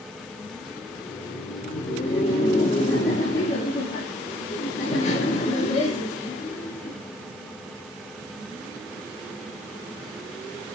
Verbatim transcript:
(no speech)